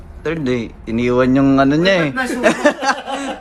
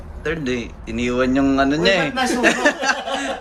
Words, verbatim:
Third day, iniwan yung ano niya eh.